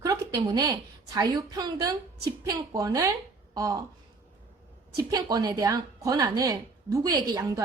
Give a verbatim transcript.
그렇기 때문에 자유평등 집행권을 어, 집행권에 대한 권한을 누구에게 양도하는